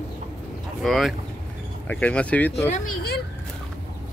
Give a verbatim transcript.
Ay, acá hay más chivitos. Mira, Miguel.